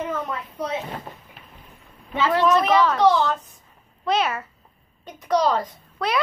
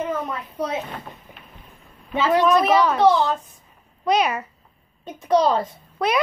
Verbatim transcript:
on my foot. That's Where's why the we gauze? have gauze. Where? Get the gauze. Where?